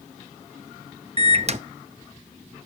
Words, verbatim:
(no speech)